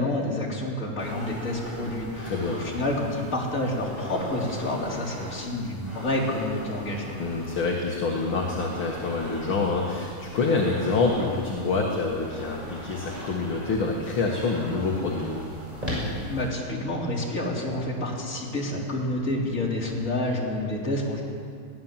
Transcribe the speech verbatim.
des actions comme par exemple des tests produits. Au final, quand ils partagent leurs propres histoires, bah, ça c'est aussi une vraie communauté engagée. C'est vrai que l'histoire de marque, ça intéresse pas mal de gens. Hein. Tu connais un exemple, une petite boîte qui a, qui a impliqué sa communauté dans la création de nouveaux produits? Bah, typiquement, Respire a souvent fait participer sa communauté via des sondages ou des tests. Bon,